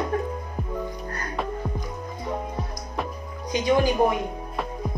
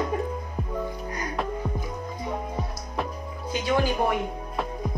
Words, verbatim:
Si Johnny Boy.